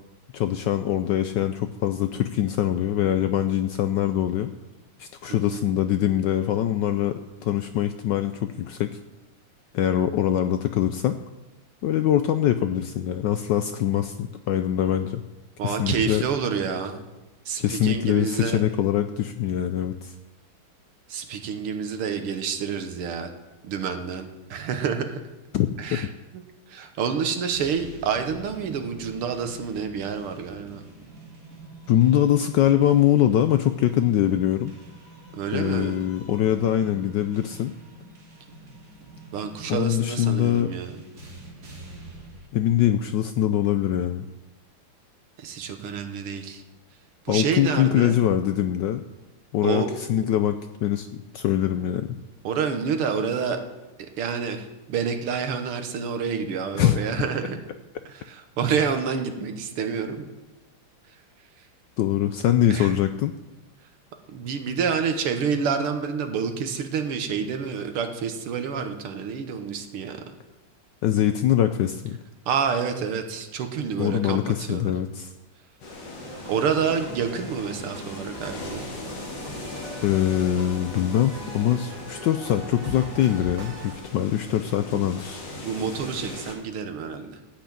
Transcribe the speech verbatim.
çalışan, orada yaşayan çok fazla Türk insan oluyor veya yabancı insanlar da oluyor. İşte Kuşadası'nda, Didim'de falan onlarla tanışma ihtimalin çok yüksek. Eğer or- oralarda takılırsan. Öyle bir ortamda yapabilirsin yani. Asla sıkılmazsın Aydın'da bence. Aa, Kesinlikle, keyifli olur ya. kesinlikle bir Speaking'imizi seçenek olarak düşün yani, evet. speaking'imizi de geliştiririz ya dümenden. Onun dışında şey Aydın'da mıydı bu Cunda Adası mı ne bir yer var galiba. Cunda Adası galiba Muğla'da ama çok yakın diye biliyorum. Öyle mi? Ee, oraya da aynen gidebilirsin. Ben Onun Kuşadası'nda dışında sanıyordum ya. emin değilim, Kuşadası'nda da olabilir yani. Neyse çok önemli değil. Bu şey Altınkum nerede? plajı var Didim'de. Oraya O kesinlikle bak, gitmeni s- söylerim yani. ora ünlü de orada yani Benekli Ayhan her sene oraya gidiyor abi oraya. Oraya ondan gitmek istemiyorum. Doğru. Sen neyi soracaktın? Bir, bir de hani çevre illerden birinde Balıkesir'de mi şeyde mi rock festivali var bir tane. Neydi onun ismi ya? E, Zeytinli Rock Festivali. Aa, evet evet, çok ünlü böyle Doğru, kamp Balıkesir'de, atıyorlar. evet. Orada yakın mı mesafe olarak abi? Ee, bilmem ama üç dört saat çok uzak değildir ya. Büyük ihtimalle üç dört saat falandır. Bu motoru çeksem giderim herhalde.